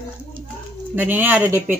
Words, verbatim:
Dan ini ada D P